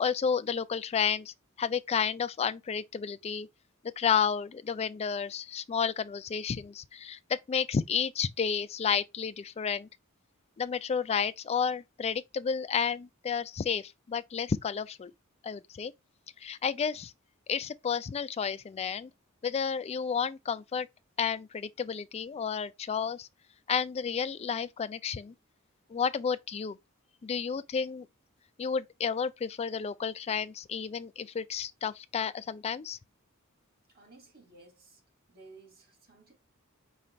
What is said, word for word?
Also, the local trends have a kind of unpredictability, the crowd, the vendors, small conversations that makes each day slightly different. The metro rides are predictable and they are safe but less colorful, I would say. I guess it's a personal choice in the end, whether you want comfort and predictability or chores and the real life connection. What about you? Do you think you would ever prefer the local trains even if it's tough ti sometimes? Honestly, yes. There is something